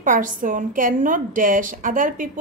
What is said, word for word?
person cannot dash other people